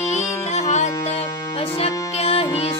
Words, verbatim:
अशक्य ही